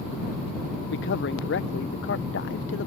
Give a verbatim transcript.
recovering directly, the cart dived to the